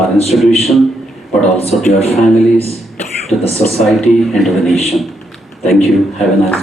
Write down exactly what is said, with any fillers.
our institution, but also to your families, to the society and to the nation. Thank you. Have a nice day.